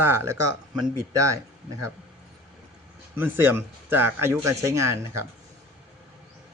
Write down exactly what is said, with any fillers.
แล้วก็มันบิดได้นะครับมันเสื่อมจากอายุการใช้งานนะครับ